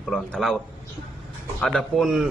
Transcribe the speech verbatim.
Kepulauan Talaut. Adapun